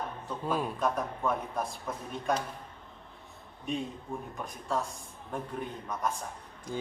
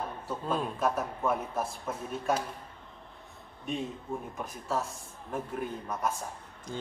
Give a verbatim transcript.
untuk hmm. peningkatan kualitas pendidikan di Universitas Negeri Makassar.